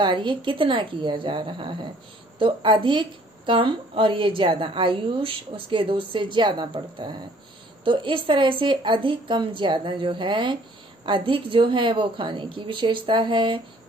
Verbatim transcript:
कार्य कितना किया जा रहा है। तो अधिक, कम और ये ज्यादा, आयुष उसके दोष से ज्यादा पड़ता है। तो इस तरह से अधिक, कम, ज्यादा जो है, अधिक जो है वो खाने की विशेषता है,